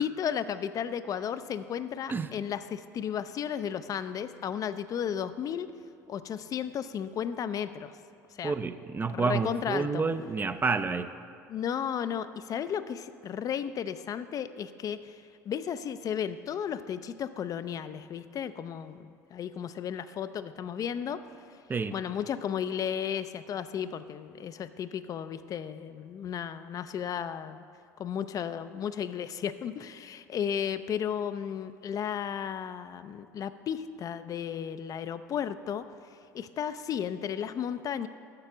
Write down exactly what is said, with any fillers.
Quito, la capital de Ecuador, se encuentra en las estribaciones de los Andes a una altitud de dos mil ochocientos cincuenta metros. O sea, Uy, no jugamos recontra alto. fútbol ni a palo ahí. No, no. ¿Y sabés lo que es re interesante? Es que ves así, se ven todos los techitos coloniales, ¿viste? Como ahí como se ve en la foto que estamos viendo. Sí. Bueno, muchas como iglesias, todo así, porque eso es típico, ¿viste? Una, una ciudad con mucha, mucha iglesia. eh, pero la, la pista del aeropuerto está así, entre las montañas.